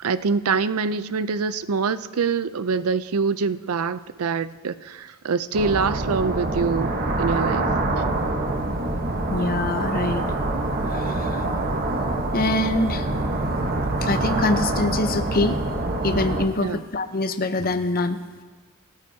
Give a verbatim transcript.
I think time management is a small skill with a huge impact that uh, still lasts long with you in your life. Yeah, right. And I think consistency is a key. Even Yeah. imperfect planning is better than none.